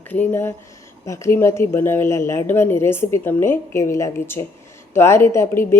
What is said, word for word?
ભાખરીના ભાખરીમાંથી બનાવેલા લાડવાની રેસીપી તમને કેવી લાગી છે? તો આ રીતે આપણી બે